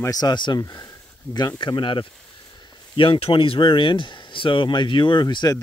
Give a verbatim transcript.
I saw some gunk coming out of young twenties rear end. So my viewer who said